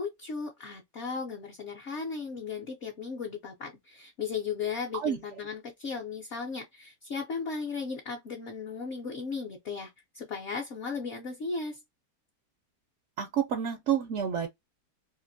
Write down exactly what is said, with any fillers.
lucu atau gambar sederhana yang diganti tiap minggu di papan. Bisa juga Oh bikin iya, tantangan kecil, misalnya siapa yang paling rajin update menu minggu ini gitu ya, supaya semua lebih antusias. aku pernah tuh nyoba